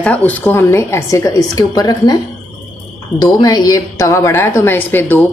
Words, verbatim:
था उसको हमने ऐसे कर, इसके ऊपर रखना है। दो मैं ये तवा बड़ा है तो मैं इस पे दो